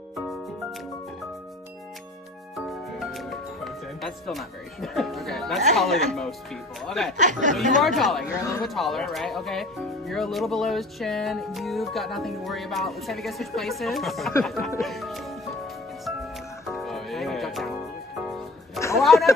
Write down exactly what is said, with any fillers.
That's still not very short. Okay, that's taller than most people. Okay, so you are taller. You're a little bit taller, right? Okay, you're a little below his chin. You've got nothing to worry about. Let's have you guys switch places. Oh, yeah. Oh, wow,